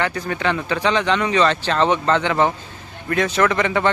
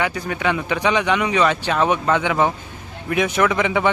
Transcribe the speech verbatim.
राहतेच मित्रांनो. तर चला जाणून घेऊ आजची आवक बाजारभाव. व्हिडिओ शेवटपर्यंत बघा.